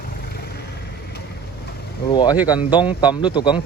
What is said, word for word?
ruộng hi kan dong tam lu tu kang